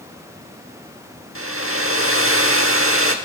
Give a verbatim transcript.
(no speech)